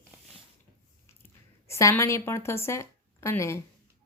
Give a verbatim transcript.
સામાન્ય પણ થશે અને